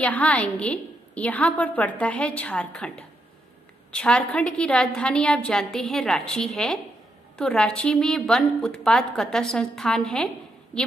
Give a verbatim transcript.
यहाँ आएंगे, यहाँ पर पड़ता है झारखंड। झारखंड की राजधानी आप जानते हैं रांची है, तो रांची में वन उत्पाद कथा संस्थान है। ये